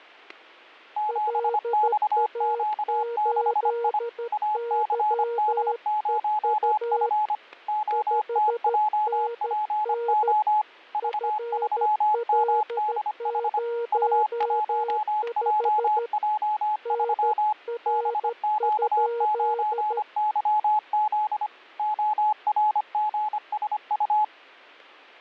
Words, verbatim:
(no speech)